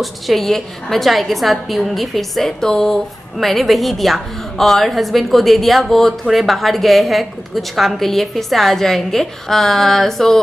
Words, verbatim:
Toast चाहिए, मैं चाय के साथ पीऊँगी फिर से, तो मैंने वही दिया और हस्बैंड को दे दिया। वो थोड़े बाहर गए हैं कुछ काम के लिए, फिर से आ जाएंगे। सो